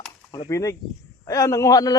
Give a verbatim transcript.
Malapinag. Ayan, nanguha na lang.